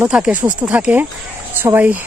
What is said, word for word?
থাকে, সুস্থ থাকে সবাই।